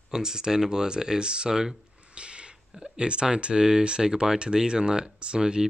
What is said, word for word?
unsustainable as it is. So it's time to say goodbye to these and let some of you